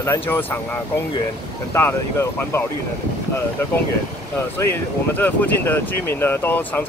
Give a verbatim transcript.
篮球场啊、公园很大的一个环保绿能呃的公园，呃，所以我们这附近的居民呢，都常常